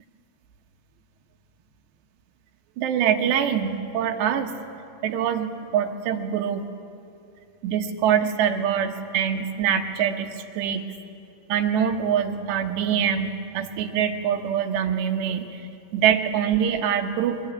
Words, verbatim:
The lead line for us, it was WhatsApp group, Discord servers, and Snapchat streaks. A note was a D M, a secret code was a meme that only our group